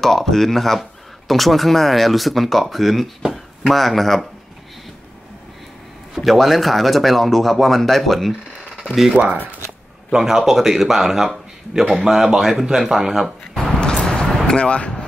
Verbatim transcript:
เกาะพื้นนะครับตรงช่วงข้างหน้าเนี่ยรู้สึกมันเกาะพื้นมากนะครับเดี๋ยววันเล่นขาก็จะไปลองดูครับว่ามันได้ผลดีกว่ารองเท้าปกติหรือเปล่านะครับเดี๋ยวผมมาบอกให้เพื่อนๆฟังนะครับไงวะ